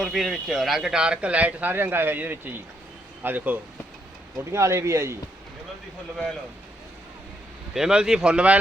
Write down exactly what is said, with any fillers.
ਰੁਪਏ ਦੇ ਵਿੱਚ ਰੰਗ ਡਾਰਕ ਲਾਈਟ ਸਾਰੇ ਰੰਗ ਆਏ ਹੋਏ ਇਹਦੇ ਵਿੱਚ ਜੀ। ਆ ਦੇਖੋ ਬੁੱਢੀਆਂ ਵਾਲੇ ਵੀ ਆ ਜੀ। ਵਿਮਲ ਦੀ ਫੁੱਲ ਵੈਲ ਵਿਮਲ ਦੀ ਫੁੱਲ ਵੈਲ